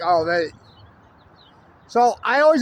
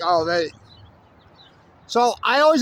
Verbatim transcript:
Oh, they. So I always